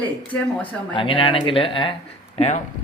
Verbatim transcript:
അങ്ങനെയാണെങ്കിൽ